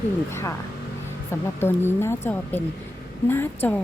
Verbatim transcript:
ถึงค่ะสำหรับตัวนี้หน้าจอเป็นหน้าจอ